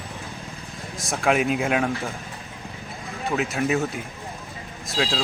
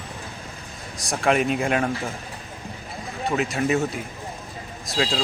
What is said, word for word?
सकाळी निघाल्यानंतर थोडी थंडी होती, स्वेटर